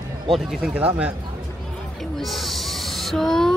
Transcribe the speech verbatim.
What did you think of that, mate? It was so